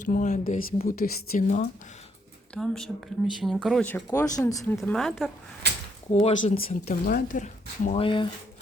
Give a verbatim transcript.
Має десь бути стіна. Там ще приміщення. Коротше, кожен сантиметр, кожен сантиметр має